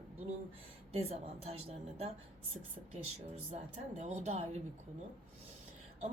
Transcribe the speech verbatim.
Bunun dezavantajlarını da sık sık yaşıyoruz zaten de, o da ayrı bir konu.